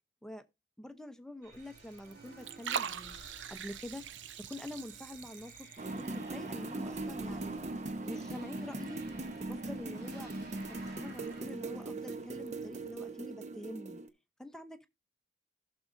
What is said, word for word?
وبرضه أنا شبه ما باقول لك لمّا باكون باتكلم عن قبل كده، باكون أنا منفعل مع الموقف وكنت متضايقة إن هُم أصلًا يعني مش سامعين رأيي، وبافضل اللي هو كان شبه ما بيقولوا اللي هو أفضل أتكلم بطريقة اللي هو أكني باتهمهم، فأنت عندك